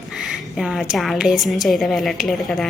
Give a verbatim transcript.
చాలా డేస్ నుంచి అయితే వెళ్ళట్లేదు కదా